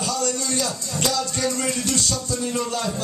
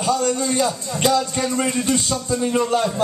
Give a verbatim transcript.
Hallelujah. God's getting ready to do something in your life.